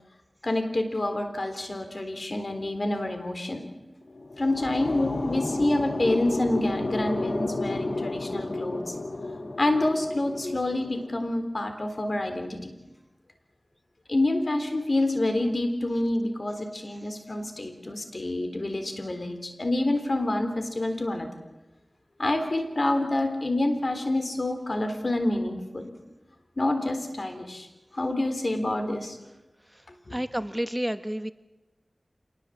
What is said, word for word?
connected to our culture, tradition, and even our emotion. From childhood, we see our parents and gra- grandparents wearing traditional clothes, and those clothes slowly become part of our identity. Indian fashion feels very deep to me because it changes from state to state, village to village, and even from one festival to another. I feel proud that Indian fashion is so colorful and meaningful, not just stylish. How do you say about this? I completely agree with